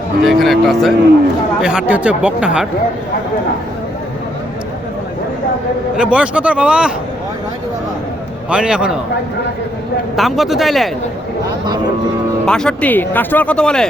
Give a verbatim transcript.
যে এখানে একটা আছে। এই হাটটি হচ্ছে বকনা হাট। এটা বয়স কত বাবা? হয়নি এখনো। দাম কত চাইলেন? বাষট্টি। কাস্টমার কত বলে?